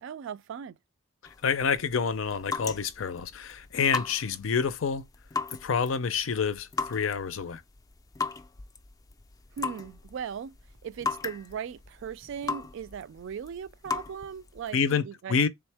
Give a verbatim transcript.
Oh, how fun. And I and I could go on and on, like, all these parallels. And she's beautiful. The problem is she lives three hours away. Hmm, well, if it's the right person, is that really a problem? Like, We even you guys we